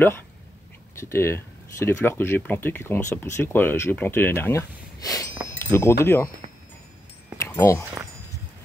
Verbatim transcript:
fleurs. C'était, c'est des fleurs que j'ai plantées qui commencent à pousser, quoi. Je les ai plantées l'année dernière. Le gros délire, hein. Bon,